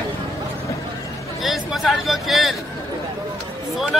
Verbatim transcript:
यस पछाडिको खेल सोना